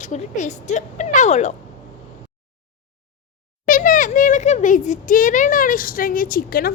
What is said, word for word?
ഒരു ടേസ്റ്റ് ഉണ്ടാവുള്ളൂ. പിന്നെ നിങ്ങൾക്ക് വെജിറ്റേറിയൻ ആണ് ഇഷ്ടമെങ്കിൽ ചിക്കനൊക്കെ